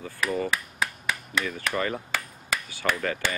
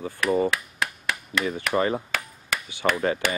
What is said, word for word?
the floor near the trailer. Just hold that down.